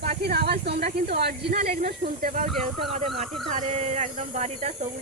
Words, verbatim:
পাখির আওয়াজ তোমরা কিন্তু অরিজিনাল এগুলো শুনতে পাও, যেহেতু আমাদের মাটির ধারে একদম বাড়িটা সবুজ।